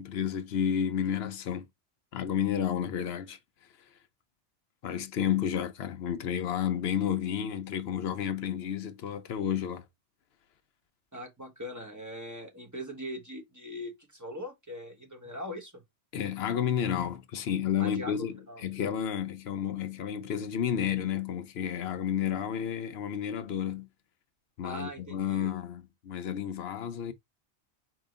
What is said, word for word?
empresa de mineração, água mineral, na verdade. Faz tempo já, cara. Eu entrei lá bem novinho, entrei como jovem aprendiz e tô até hoje lá. Ah, que bacana. É empresa de, de, de... O que que você falou? Que é hidromineral, é isso? É, água mineral, tipo assim, ela é Ah, uma de empresa, água é mineral. que ela, é que é uma, é que ela é empresa de minério, né? Como que é água mineral é, é uma mineradora, mas Ah, entendi. ela, mas ela invasa